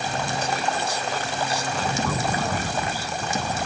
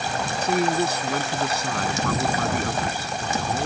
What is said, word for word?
Swimming is one traditional Abu Dhabi event.